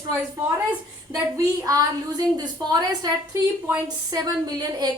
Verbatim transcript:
destroys forest, that we are losing this forest at three point seven million acres.